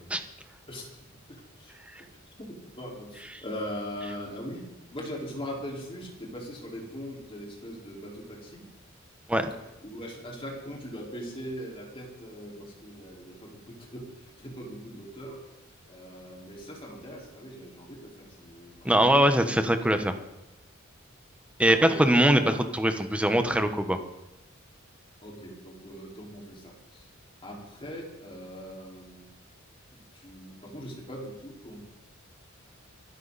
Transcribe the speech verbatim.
Euh, oui, moi je, je me rappelle juste, tu es passé sur les ponts de l'espèce de bateau taxi, Ouais. où à, ch- à chaque pont tu dois baisser la tête euh, parce qu'il n'y a, il y a pas beaucoup de, il y a pas beaucoup de hauteur. Euh, mais ça, ça m'intéresse. Ah oui, j'ai j'ai envie de le faire. Ça me- Non, en vrai, ouais, ça te fait très cool à faire. Et pas trop de monde et pas trop de touristes en plus, c'est vraiment très locaux, quoi. Ok, donc, euh, donc on fait ça. Après, euh, tu- par contre, je sais pas du tout comment.